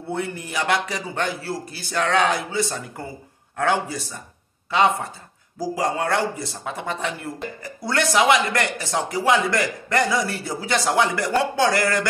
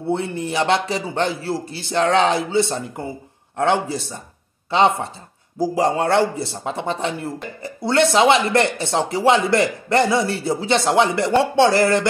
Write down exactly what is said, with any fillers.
gbogbo yín ni abákẹ́dùn báyìí o, kì í ṣe ará Ìlúlẹ̀ṣà nìkan o, ará Òjẹ̀ṣà káàfàtà gbogbo àwọn ará Òjẹ̀ṣà pátápátá ni o. Ìlúlẹ̀ṣà wà níbẹ̀, Ẹ̀ṣà Òkè wà níbẹ̀, bẹ́ẹ̀ náà ni Ìjẹ̀bú-Jẹ̀ṣà wà níbẹ̀, wọ́n pọ̀ rẹ́rẹ́ bẹ́ẹ̀.